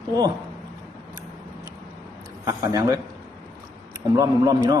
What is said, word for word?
โอ้ผักปันยังเลยผมรอมผมรอมพี่น้อง